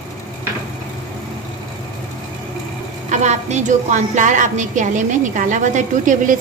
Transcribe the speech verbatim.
अब आपने जो कॉर्नफ्लावर आपने एक प्याले में निकाला हुआ था, टू टेबल